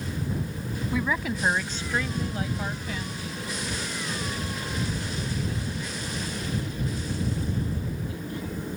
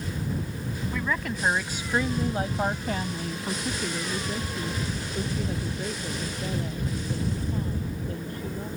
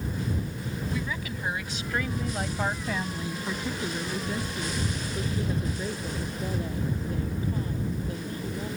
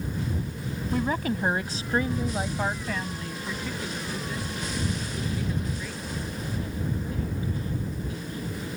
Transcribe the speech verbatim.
We reckon her extremely like our family, particularly this year. She has a great